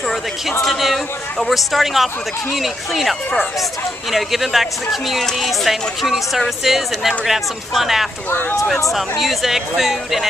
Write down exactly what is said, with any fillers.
for the kids to do, but we're starting off with a community cleanup first. You know, giving back to the community, saying what community service is, and then we're going to have some fun afterwards with some music, food, and